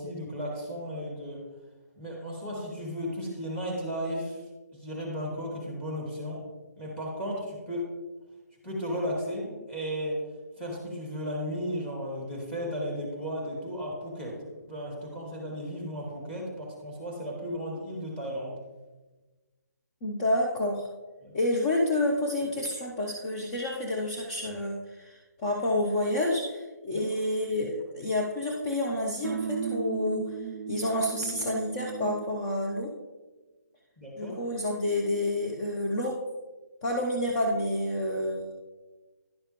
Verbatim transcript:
de klaxons et de... Mais en soi, si tu veux tout ce qui est nightlife, je dirais Bangkok est une bonne option. Mais par contre, tu peux, tu peux te relaxer et faire ce que tu veux la nuit, genre des fêtes, aller des boîtes et tout, à Phuket. Ben, je te conseille d'aller vivement à Phuket parce qu'en soi, c'est la plus grande île de Thaïlande. D'accord. Et je voulais te poser une question parce que j'ai déjà fait des recherches euh, par rapport au voyage et il y a plusieurs pays en Asie en fait où ils ont un souci sanitaire par rapport à l'eau. Du D'accord? coup, ils ont des, des euh, l'eau, pas l'eau minérale, mais euh,